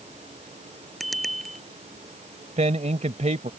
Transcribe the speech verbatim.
pen, ink, and paper.